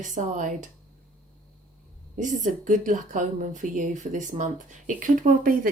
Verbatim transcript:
Side. This is a good luck omen for you for this month. It could well be that